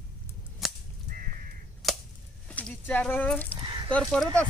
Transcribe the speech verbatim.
बिचार तर परत